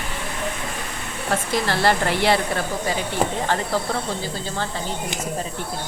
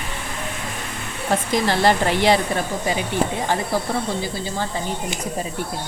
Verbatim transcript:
First நல்லா ட்ரையாக இருக்கிறப்போ பிரட்டிட்டு அதுக்கப்புறம் கொஞ்சம் கொஞ்சமாக தண்ணி தெளித்து பிரட்டிக்கணும்.